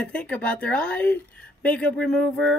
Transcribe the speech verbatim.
I think about their eye makeup remover.